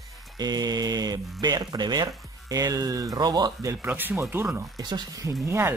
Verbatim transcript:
eh, ver, prever el robo del próximo turno. Eso es genial.